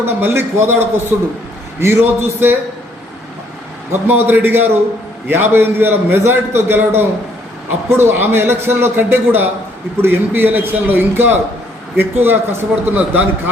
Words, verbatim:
మళ్ళీ కోదాడకు వస్తుడు. ఈరోజు చూస్తే పద్మావతి రెడ్డి గారు యాభై ఎనిమిది వేల మెజారిటీతో గెలవడం, అప్పుడు ఆమె ఎలక్షన్లో కంటే కూడా ఇప్పుడు ఎంపీ ఎలక్షన్లో ఇంకా ఎక్కువగా కష్టపడుతున్నారు. దానికి